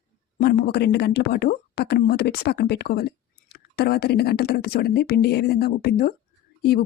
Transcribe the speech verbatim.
మనము ఒక రెండు గంటల పాటు పక్కన మూత పెట్టి పక్కన పెట్టుకోవాలి. తర్వాత రెండు గంటల తర్వాత చూడండి పిండి ఏ విధంగా ఉప్పిందో. ఈ